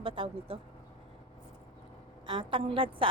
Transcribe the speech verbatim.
ba tawag nito? Uh, tanglad sa